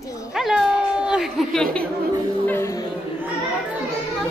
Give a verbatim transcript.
Halo.